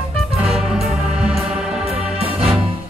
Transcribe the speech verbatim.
(no speech)